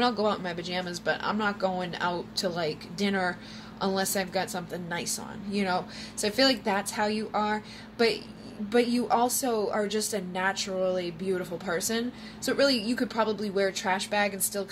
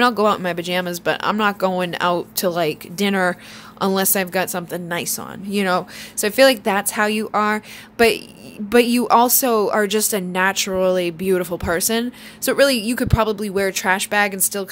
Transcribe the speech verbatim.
I'll go out in my pajamas, but I'm not going out to like dinner unless I've got something nice on, you know? So I feel like that's how you are, but but you also are just a naturally beautiful person. So really, you could probably wear a trash bag and still